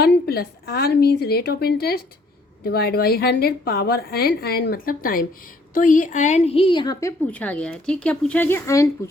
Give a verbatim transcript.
One plus are means rate of interest divide by hundred power N, N मतलब time. तो ये N ही यहाँ पे पूछा गया है, ठीक, क्या पूछा गया, एन पूछा